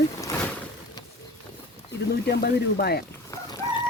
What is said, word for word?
ഇരുന്നൂറ്റി അമ്പത് രൂപയാണ്.